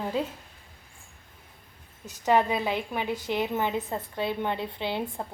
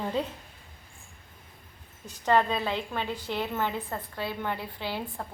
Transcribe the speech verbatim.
ನೋಡಿ, ಇಷ್ಟ ಆದರೆ ಲೈಕ್ ಮಾಡಿ, ಶೇರ್ ಮಾಡಿ, ಸಬ್ಸ್ಕ್ರೈಬ್ ಮಾಡಿ ಫ್ರೆಂಡ್ಸ್.